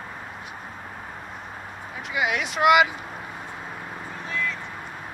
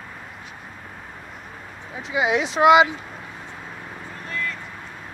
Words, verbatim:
Aren't you gonna ace run?